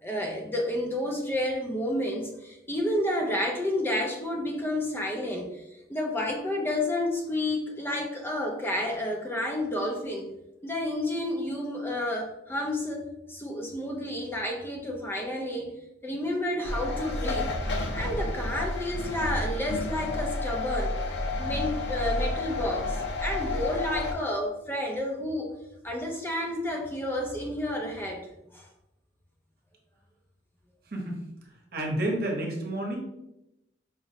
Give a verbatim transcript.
Uh, the, in those rare moments, even the rattling dashboard becomes silent. The wiper doesn't squeak like a, ca- a crying dolphin. The engine you uh, hums so smoothly like it finally remembered how to breathe, and the car feels la- less like a stubborn men- uh, metal box and more like a friend who understands the chaos in your head. And then the next morning,